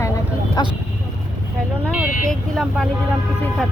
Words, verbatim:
নাকি খাইলো না, ওর কেক দিলাম, পানি দিলাম, কিছুই খাচ্ছে।